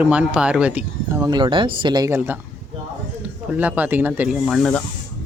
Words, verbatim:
பெருமான் பார்வதி அவங்களோட சிலைகள் தான். ஃபுல்லாக பார்த்திங்கன்னா தெரியும், மண்ணு தான்.